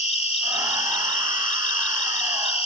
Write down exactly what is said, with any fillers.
(no speech)